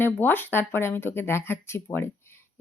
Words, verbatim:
বস, তারপরে আমি তোকে দেখাচ্ছি পরে।